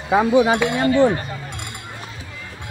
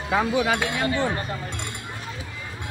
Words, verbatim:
Kambun adiknya Bun.